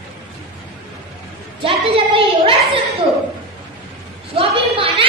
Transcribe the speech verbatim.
जाता जाता एवढाच सांगतो, स्वाभिमाना